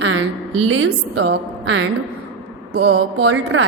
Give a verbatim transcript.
and livestock and poultry